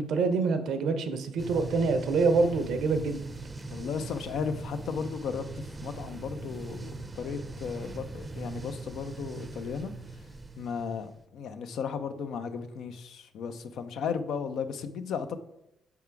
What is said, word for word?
الطريقه دي ما تعجبكش، بس في طرق تانية ايطاليه برضو تعجبك جدا. والله لسه مش عارف، حتى برضو جربت في مطعم برضو طريقة بر- يعني باستا برضو ايطاليانة، ما يعني الصراحة برضو ما عجبتنيش، بس فمش عارف بقى والله. بس البيتزا اعتقد